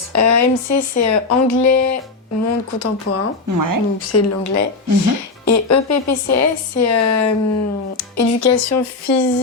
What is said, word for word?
euh, M C, c'est euh, anglais, monde contemporain. Ouais. Donc c'est de l'anglais. Mm-hmm. Et E P P C S, c'est euh, éducation physique.